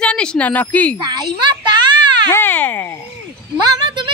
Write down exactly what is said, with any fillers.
জানিস না নাকি? তাই মা, তাই। হ্যাঁ মামা তুমি